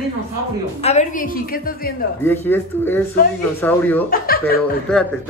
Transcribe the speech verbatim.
Dinosaurio. A ver, vieji, ¿qué estás viendo? Vieji, esto es un dinosaurio, pero espérate, espérate.